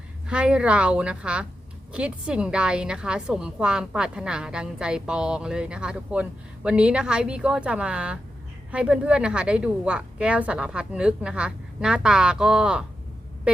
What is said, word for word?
ให้เรานะคะคิดสิ่งใดนะคะสมความปรารถนาดังใจปองเลยนะคะทุกคนวันนี้นะคะวี่ก็จะมาให้เพื่อนๆนะคะได้ดูว่าแก้วสารพัดนึกนะคะหน้าตาก็